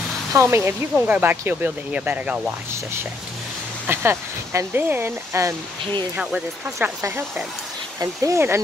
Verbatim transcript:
Homie, if you're going to go by Kill Bill, then you better go watch this shit. And then um, he needed help with his contract, so I helped him. And then